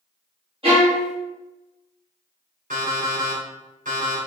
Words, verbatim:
(no speech)